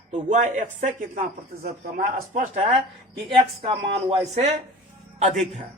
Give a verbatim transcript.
तो y x से कितना प्रतिशत कम है, स्पष्ट है कि x का मान y से अधिक है।